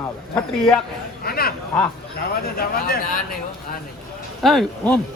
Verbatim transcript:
છત્રી એક હા જવા દે જવા દે આ નહીં આ નહીં ઓમ